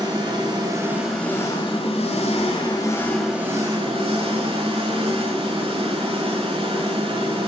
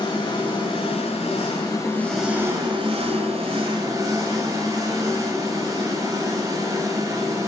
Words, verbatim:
(no speech)